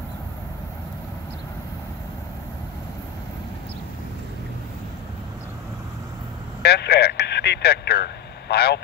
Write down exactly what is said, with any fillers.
S X detector, mile